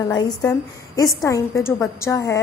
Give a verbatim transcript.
Analyse them. इस time पे जो बच्चा है